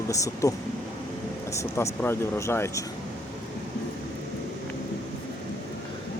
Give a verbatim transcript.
висоту. Висота справді вражаюча.